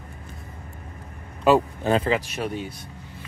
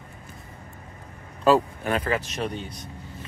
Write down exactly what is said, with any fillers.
Oh, and I forgot to show these.